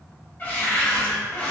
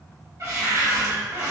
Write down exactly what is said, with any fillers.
(no speech)